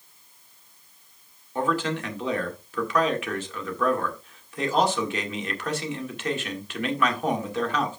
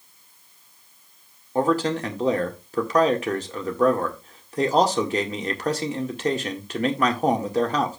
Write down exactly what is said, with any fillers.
Overton and Blair, proprietors of the Brevoort, they also gave me a pressing invitation to make my home at their house.